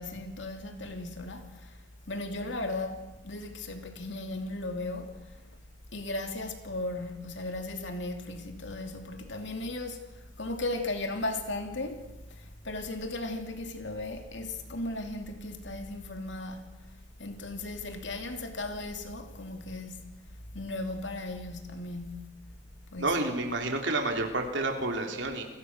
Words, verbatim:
en toda esa televisora. Bueno, yo la verdad desde que soy pequeña ya no lo veo, y gracias por, o sea, gracias a Netflix y todo eso, porque también ellos como que decayeron bastante, pero siento que la gente que sí lo ve es como la gente que está desinformada. Entonces el que hayan sacado eso como que es nuevo para ellos también. Pues, No, y me imagino que la mayor parte de la población, y